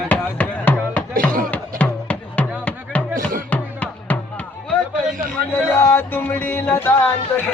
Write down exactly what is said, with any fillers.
तुमड़ी न दान